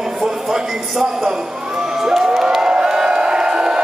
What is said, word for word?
For fucking Satan.